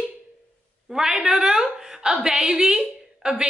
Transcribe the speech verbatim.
Right, Dodo? A baby? A baby?